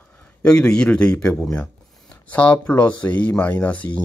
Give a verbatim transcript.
여기도 이를 대입해 보면 사 플러스 에이 마이너스 이니까